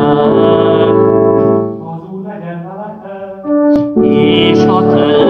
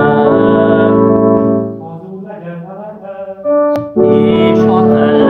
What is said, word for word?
És a